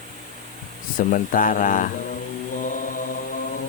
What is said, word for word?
Sementara